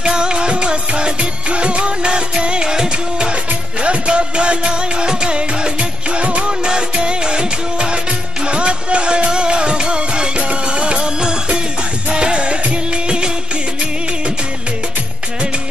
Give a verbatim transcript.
गाँव असां ॾिठो न कंहिंजो, रब भलायूं अहिड़ियूं लिखियूं न कंहिंजो। मां त वियो गुलाम थी, है खिली खिली दिल खणी